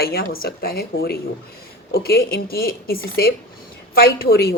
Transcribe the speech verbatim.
या हो सकता है हो रही हो, ओके, इनकी किसी से फाइट हो रही हो।